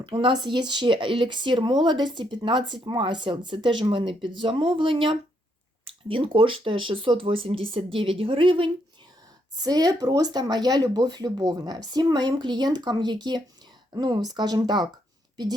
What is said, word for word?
У нас є ще еліксир молодості п'ятнадцять масел. Це теж в мене під замовлення. Він коштує шістсот вісімдесят дев'ять гривень. Це просто моя любов любовна. Всім моїм клієнткам, які, ну, скажімо так,